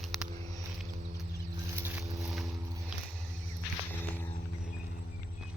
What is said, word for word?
(no speech)